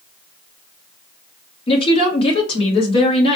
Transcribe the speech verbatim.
And if you don't give it to me this very night,